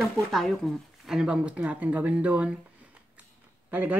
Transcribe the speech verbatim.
lang po tayo kung ano bang gusto natin gawin doon. Talaga